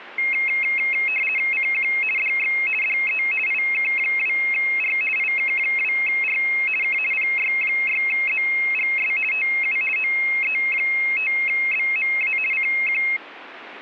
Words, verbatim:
(no speech)